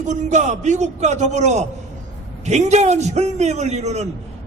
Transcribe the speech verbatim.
군과 미국과 더불어 굉장한 혈맹을 이루는